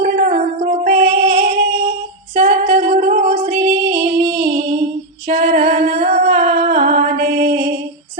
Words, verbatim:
पूर्ण कृपेने सद्गुरु श्री मी शरण आले.